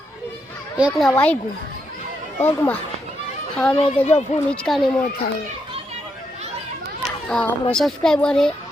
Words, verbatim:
એકને વાગ્યું પગમાં. હા મેં તો જો ફૂલ હિંચકાની મોત થાય. હા આપણો સબસ્ક્રાઈબર છે